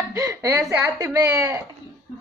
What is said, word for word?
Ayan si Ate Me.